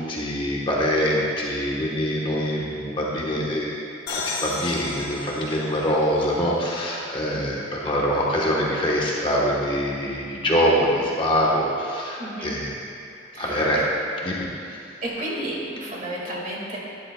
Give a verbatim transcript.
tutti i parenti, quindi noi bambini, tutti i bambini, quindi famiglie numerose, no? Eh, per noi era un'occasione di festa, quindi di gioco, di svago, e Mh-mh. avere libri. E quindi fondamentalmente